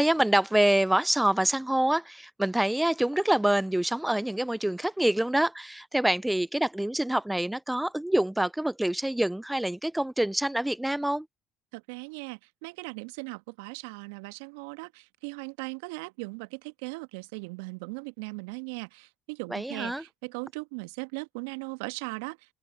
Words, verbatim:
Á, mình đọc về vỏ sò và san hô á, mình thấy á, chúng rất là bền dù sống ở những cái môi trường khắc nghiệt luôn đó. Theo bạn thì cái đặc điểm sinh học này nó có ứng dụng vào cái vật liệu xây dựng hay là những cái công trình xanh ở Việt Nam không? Thực ra nha, mấy cái đặc điểm sinh học của vỏ sò nè và san hô đó thì hoàn toàn có thể áp dụng vào cái thiết kế vật liệu xây dựng bền vững ở Việt Nam mình đó nha. Ví dụ Vậy nè, hả? cái cấu trúc mà xếp lớp của nano vỏ sò đó